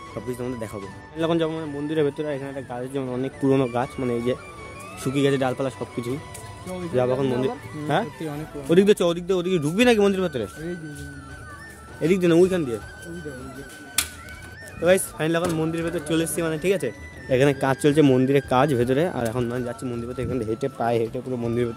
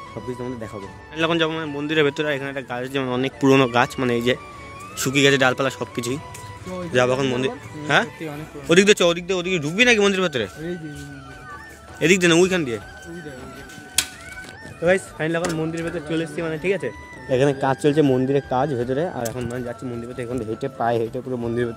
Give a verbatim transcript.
সব কিছু তোমাদের দেখাবো। এখন যাবো মানে মন্দিরের ভেতরে, এখানে একটা গাছ যেমন অনেক পুরোনো গাছ, মানে এই যে শুকিয়ে গেছে ডালপালা সব কিছুই। যাবো এখন মন্দির। হ্যাঁ ওদিক দিয়ে চ, ওদিক দিয়ে ওদিকে ঢুকবি নাকি মন্দিরের ভেতরে? এদিক দিয়ে না, ওইখান দিয়ে। তো গাইস ফাইনালি এখন মন্দিরের ভেতরে চলে এসেছি, মানে ঠিক আছে এখানে কাজ চলছে মন্দিরের কাজ ভেতরে, আর এখন মানে যাচ্ছি মন্দিরের ভেতরে। এখানে হেঁটে পায়ে হেঁটে পুরো মন্দিরের